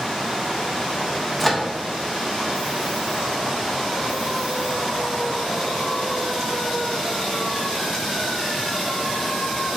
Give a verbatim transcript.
(no speech)